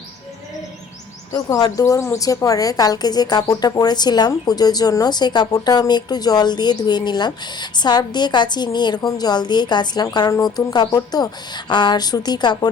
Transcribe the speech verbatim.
তো ঘর দুয়ার মুছে পরে কালকে যে কাপড়টা পরেছিলাম পুজোর জন্য সেই কাপড়টা আমি একটু জল দিয়ে ধুয়ে নিলাম। সার্ফ দিয়ে কাচিনি, এরকম জল দিয়ে কাচলাম, কারণ নতুন কাপড় তো, আর সুতির কাপড়